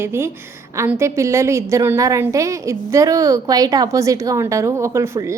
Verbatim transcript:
ఇది అంతే. పిల్లలు ఇద్దరు ఉన్నారంటే ఇద్దరు క్వైట్ ఆపోజిట్గా ఉంటారు. ఒకళ్ళు ఫుల్